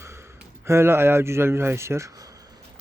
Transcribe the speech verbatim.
Hele ayağı güzel bir hayır.